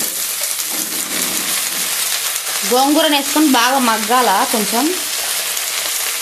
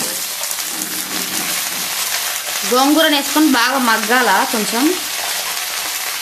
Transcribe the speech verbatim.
గోంగూరని వేసుకొని బాగా మగ్గాల కొంచెం.